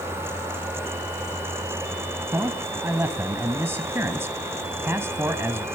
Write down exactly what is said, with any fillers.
Well, I left them, and this appearance, asked for as